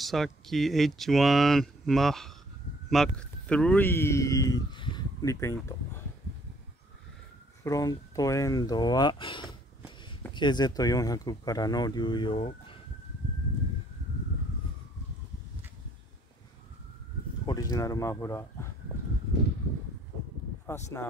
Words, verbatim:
Kawasaki H one Mach three リペイント。フロントエンドは ケーゼットよんひゃく からの流用。オリジナルマフラー。ファスナー